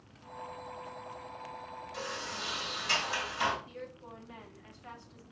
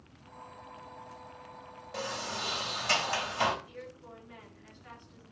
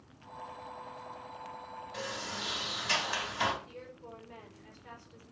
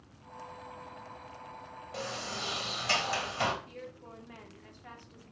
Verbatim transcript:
Feared for men as fast as